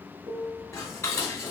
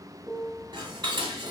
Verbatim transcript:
(no speech)